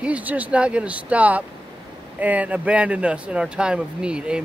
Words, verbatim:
He's just not going to stop and abandon us in our time of need. Amen.